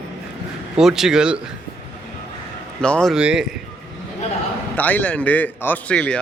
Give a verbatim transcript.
Portugal, Norway, Thailand, Australia,